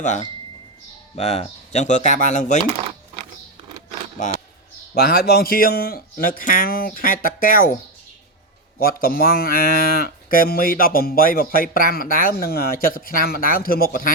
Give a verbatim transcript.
បាទបាទអញ្ចឹងប្រើការបានឡើងវិញបាទបាទហើយបងជាងនៅខាងខេត្តតាកែវគាត់កំងអាកេមីដប់ប្រាំ ម្ភៃប្រាំម្ដើមនិង เจ็ดสิบ ឆ្នាំម្ដើមធ្វើមុខបន្ថែម